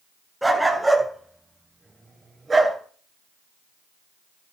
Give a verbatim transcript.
(no speech)